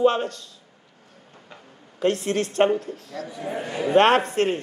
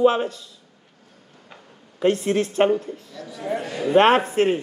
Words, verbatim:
આવે છે? કઈ સિરીઝ ચાલુ થઈ? Web series.